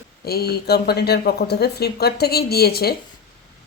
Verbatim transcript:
এই কোম্পানিটার পক্ষ থেকে, ফ্লিপকার্ট থেকেই দিয়েছে।